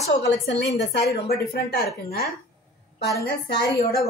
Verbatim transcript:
Show கலெக்ஷன்ல இந்த saree ரொம்ப டிஃபரெண்டா இருக்குங்க. பாருங்க சாரியோட